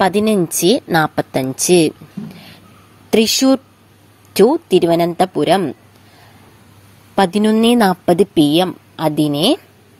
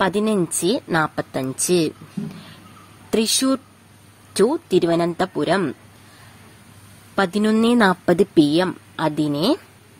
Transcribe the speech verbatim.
പതിനഞ്ച് നാൽപ്പത്തഞ്ച്. തൃശൂർ ടു തിരുവനന്തപുരം പതിനൊന്ന് നാൽപ്പത് പി എം. അതിനെ